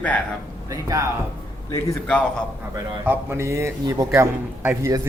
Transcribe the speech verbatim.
แปดครับเลขที่เก้าครับเลขที่สิบเก้าครับไปได้ครับวันนี้มีโปรแกรม ไอ พี เอส